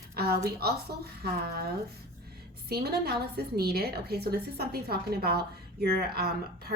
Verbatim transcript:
Uh, we also have semen analysis needed. Okay, so this is something talking about your um,